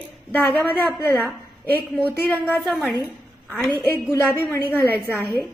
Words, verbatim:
धाग्यामध्ये आपल्याला एक मोती रंगाचा मणी आणि एक गुलाबी मणी घालायचा आहे।